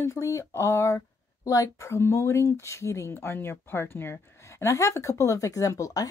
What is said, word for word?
are like promoting cheating on your partner. And I have a couple of examples. I